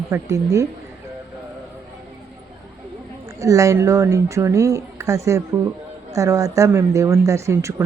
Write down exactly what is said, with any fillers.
పట్టింది. లైన్లో నించొని కాసేపు తర్వాత మేము దేవుని దర్శించుకున్నాం.